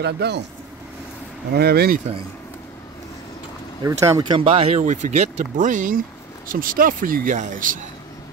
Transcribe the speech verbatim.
But I don't. I don't have anything. Every time we come by here, we forget to bring some stuff for you guys.